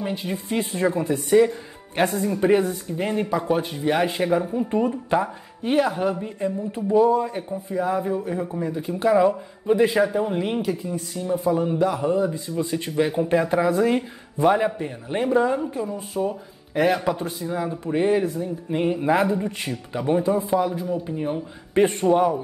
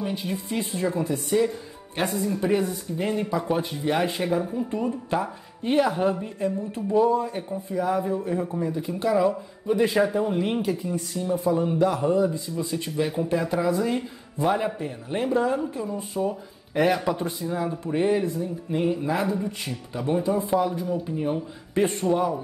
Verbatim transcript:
realmente difícil de acontecer. Essas empresas que vendem pacotes de viagem chegaram com tudo, tá? E a Hub é muito boa, é confiável, eu recomendo aqui no canal. Vou deixar até um link aqui em cima falando da Hub, se você tiver com o pé atrás aí, vale a pena. Lembrando que eu não sou é, patrocinado por eles, nem, nem nada do tipo, tá bom? Então eu falo de uma opinião pessoal.